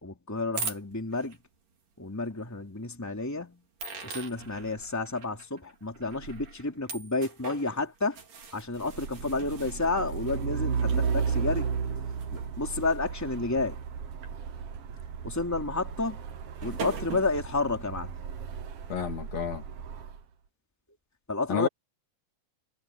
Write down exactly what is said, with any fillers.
ومن القاهرة رحنا راكبين مرج، ومن مرج رحنا راكبين اسماعيلية. وصلنا اسماعيلية الساعة سبعة الصبح، ما طلعناش البيت، شربنا كوباية مية حتى عشان القطر كان فاضل عليه ربع ساعة، والواد نزل خدناه تاكسي جري. بص بقى الأكشن اللي جاي. وصلنا المحطة والقطر بدأ يتحرك يا معلم. فاهمك اه. فالقطر